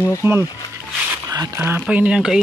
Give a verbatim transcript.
Walkman. Apa ini yang kayak